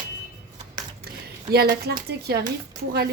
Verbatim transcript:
Il y a la clarté qui arrive pour aller